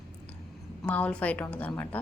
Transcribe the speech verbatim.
మామూలు ఫైట్ ఉండదు అనమాట.